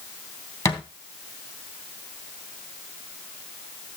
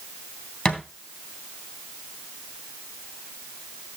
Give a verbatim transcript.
(no speech)